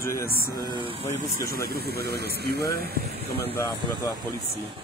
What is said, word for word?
Z Wojewódzkiego Ośrodek Ruchu Drogowego z Piły, Komenda Powiatowa Policji